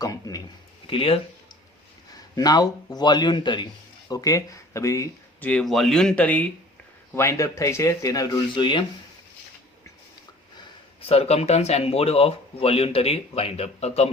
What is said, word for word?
Company. Clear. નાવ વોલ્યુન્ટરી. Okay, હવે જે વોલ્યુન્ટરી wind up થાય છે તેના રૂલ્સ જોઈએ. circumstance and mode of voluntary wind up. A